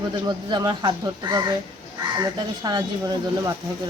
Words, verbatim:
ওদের মধ্যে যে আমার হাত ধরতে পারবে আমি তাকে সারা জীবনের জন্য মাথায় করে